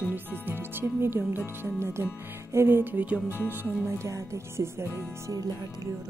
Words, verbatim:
Şimdi sizler için videomda düzenledim. Evet, videomuzun sonuna geldik. Sizlere iyi seyirler diliyorum.